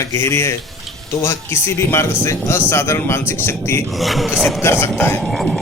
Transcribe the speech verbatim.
गहरी है तो वह किसी भी मार्ग से असाधारण मानसिक शक्ति विकसित कर सकता है।